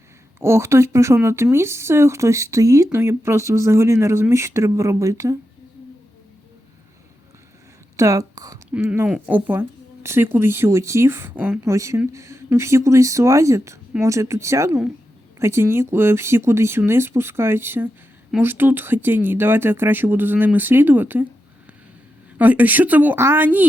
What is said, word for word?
О, хтось прийшов на те місце, хтось стоїть, ну я просто взагалі не розумію, що треба робити. Так, ну, опа. Це кудись улетів. О, ось він. Ну, всі кудись злазять. Може, я тут сяду? Хоча ні, всі кудись вниз спускаються. Може тут, хоча ні. Давайте я краще буду за ними слідувати. А, а що це було? А, ні!